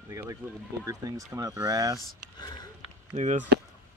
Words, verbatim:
They got like little booger things coming out their ass. Look at this.